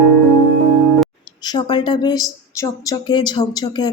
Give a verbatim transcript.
সকালটা বেশ চকচকে ঝকঝকে